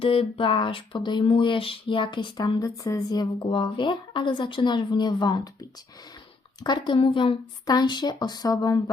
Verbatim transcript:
gdybasz, podejmujesz jakieś tam decyzje w głowie, ale zaczynasz w nie wątpić. Karty mówią, stań się osobą